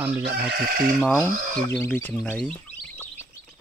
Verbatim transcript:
ăn được hai chỉ pi máu thì dùng đi chừng đấy